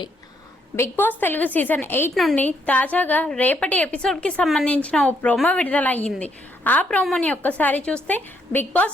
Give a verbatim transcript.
Big boss Telugu season eight నుండి తాజాగా రేపటి ఎపిసోడ్కి సంబంధించిన ఓ ప్రోమో విడుదల అయ్యింది. ఆ ప్రోమోని ఒక్కసారి చూస్తే బిగ్ బాస్